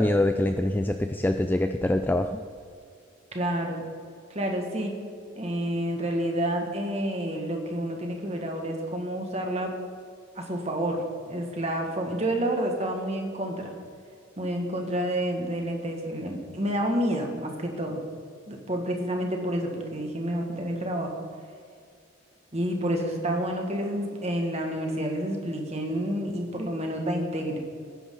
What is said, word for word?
¿Miedo de que la inteligencia artificial te llegue a quitar el trabajo? Claro, claro, sí. En realidad, eh, lo que uno tiene que ver ahora es cómo usarla a su favor. Es la forma. Yo la verdad estaba muy en contra, muy en contra de, de la intención. Y me daba miedo, más que todo, por, precisamente por eso, porque dije, me voy a quitar el trabajo. Y por eso está bueno que les, en la universidad les expliquen y por lo menos la integren.